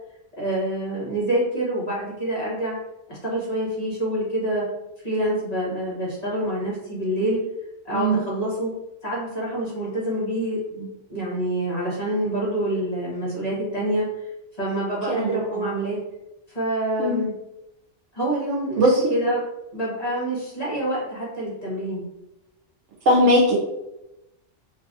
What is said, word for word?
آآ نذاكر وبعد كده أرجع أشتغل شوية في شغل كده freelance ب ب باشتغله مع نفسي بالليل، أقعد إمم. أخلّصه، ساعات بصراحة مش ملتزمة بيه يعني علشان برضه المسؤوليات التانية، فأمّا بابقى قادرة أكيد باقوم آه. عاملاه، ف إمم. هو اليوم ماشي بُصّي كده، بابقى مش لاقية وقت حتى للتمرين. فاهماكِ.